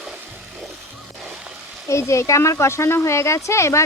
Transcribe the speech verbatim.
এই যে এটা আমার কষানো হয়ে গেছে, এবার